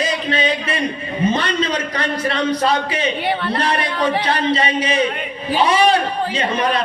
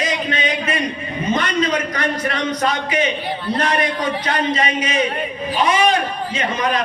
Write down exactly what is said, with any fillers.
एक न एक दिन मान्यवर कांशीराम साहब के नारे को जान जाएंगे और ये हमारा